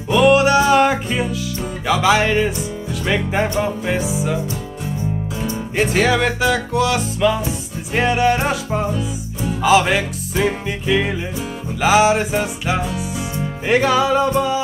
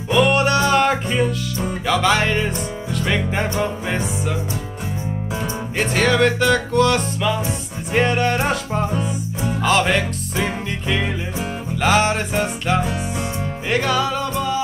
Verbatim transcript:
oder Kirsch, ja beides schmeckt einfach besser. Jetzt her mit der Kursmaß, das wird ein Spaß. Auf Ex in die Kehle und lade es erst Glas, egal ob